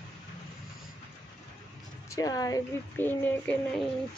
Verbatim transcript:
चाय भी पीने के नहीं।